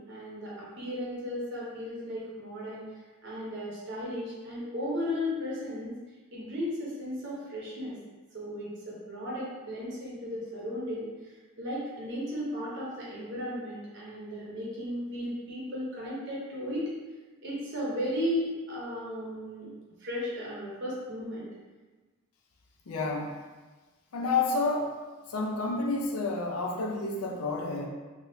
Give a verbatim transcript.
and the appearances uh, feels like modern and uh, stylish, and overall presence it brings a sense of freshness. So it's a product blends into the surrounding like a natural part of the environment, and uh, making feel people connected to it. It's a very um, fresh uh, first movement. Yeah, and also some companies uh, after release the product